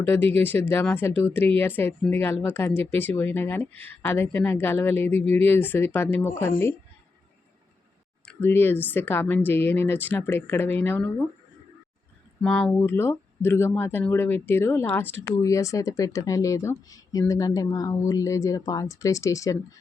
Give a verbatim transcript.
Photo దిగేసి వద్దాం, అసలు టూ త్రీ ఇయర్స్ అవుతుంది కలవక అని చెప్పేసి పోయినా కానీ అదైతే నాకు కలవలేదు. వీడియో చూస్తుంది పంది ముఖంది, వీడియో చూస్తే కామెంట్ చెయ్యి. నేను వచ్చినప్పుడు ఎక్కడ పోయినావు నువ్వు? మా ఊర్లో దుర్గమాతని కూడా పెట్టారు. లాస్ట్ టూ ఇయర్స్ అయితే పెట్టనే లేదు, ఎందుకంటే మా ఊర్లో జర పాల్స్ప్రే స్టేషన్